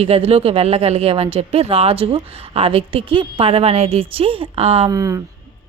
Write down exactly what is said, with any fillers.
ఈ గదిలోకి వెళ్ళగలిగేవని చెప్పి రాజు ఆ వ్యక్తికి పదవి అనేది ఇచ్చి